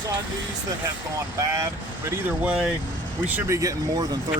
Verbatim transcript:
on these that have gone bad, but either way, we should be getting more than thirty.